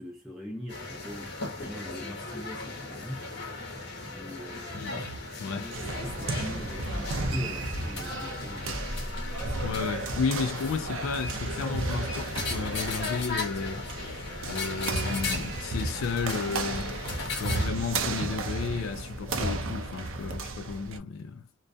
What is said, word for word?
de se réunir. Ouais. Ouais, ouais. Oui, mais pour moi, c'est pas, c'est clairement pas un sport que tu vas regarder euh, euh, c'est seul, euh, vraiment au premier degré, à supporter et tout. Enfin, je sais pas comment dire, mais.